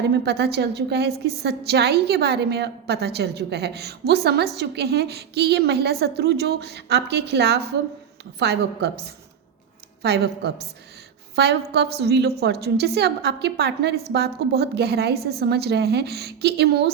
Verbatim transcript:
बारे में पता चल चुका है, इसकी सच्चाई के बारे में पता चल चुका है। वो समझ चुके हैं कि ये महिला शत्रु जो आपके खिलाफ five of cups five of cups five of cups wheel of Fortune, जैसे अब आपके पार्टनर इस बात को बहुत गहराई से समझ रहे हैं कि इमोशन